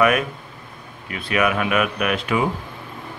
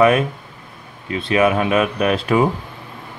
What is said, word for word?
Q C R one hundred dash two